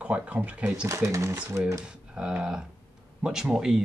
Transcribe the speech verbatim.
quite complicated things with uh, much more ease.